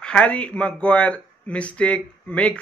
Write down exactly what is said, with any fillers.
Harry Maguire mistake makes